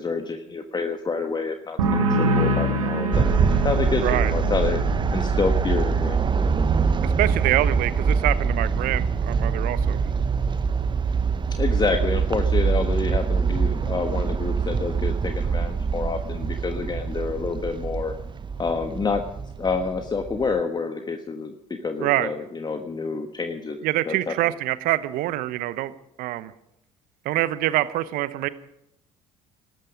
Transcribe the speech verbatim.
urging you to pray this right away, if not to get in trouble by the moral thing. Have a good right. That's how they instill fear with you. Especially the elderly, because this happened to my grandmother also. Exactly. Unfortunately, the elderly happen to be uh, one of the groups that does get taken advantage more often because, again, they're a little bit more um, not uh, self-aware, or whatever the case is, because of right. uh, you know new changes. Yeah, they're too happening. Trusting. I've tried to warn her. You know, don't um, don't ever give out personal information.